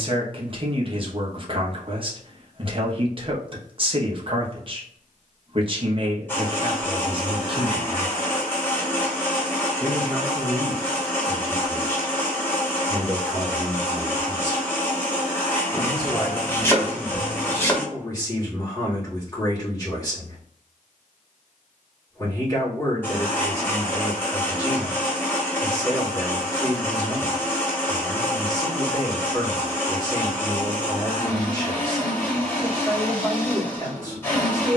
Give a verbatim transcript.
Ceric continued his work of conquest until he took the city of Carthage, which he made the capital of his new kingdom. They did not believe what he preached, and they called him Mohammed. The people received Muhammad with great rejoicing. When he got word that it was in Port Carthagena, he sailed there and freed his men, and in a single day firm, they sank nearly all the ships.